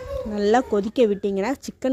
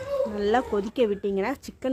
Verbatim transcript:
நல்லா கொதிக்க விட்டிங்கன்னா சிக்கன்